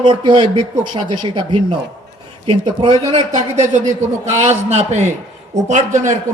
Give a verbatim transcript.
পরবর্তী হয়ে ভিক্ষুক সাজে সেটা ভিন্ন, কিন্তু প্রয়োজনের তাগিদে যদি কোনো কাজ না পেয়ে উপার্জনের